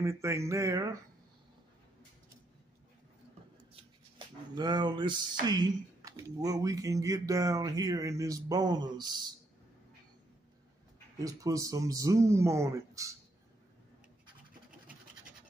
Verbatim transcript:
anything there. Now let's see what we can get down here in this bonus. Let's put some zoom on it.